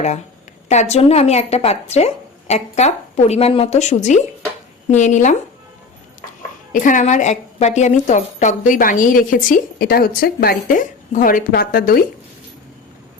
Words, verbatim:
করা। তার জন্য আমি একটা পাত্রে এক কাপ পরিমাণ মতো সুজি নিয়ে নিলাম। এখানে আমার এক বাটি আমি টক দই বানিয়েই রেখেছি, এটা হচ্ছে বাড়িতে ঘরে পাতা দই।